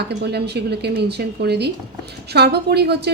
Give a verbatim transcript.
তাকে বলে আমি সেগুলোকে মেনশন করে দিই। সর্বোপরি হচ্ছে